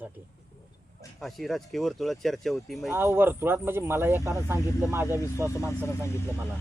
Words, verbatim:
अशी राजकीय वर्तुळात चर्चा होती. वर्तुळात म्हणजे मला एकानं सांगितलं, माझ्या विश्वासू माणसानं सांगितलं मला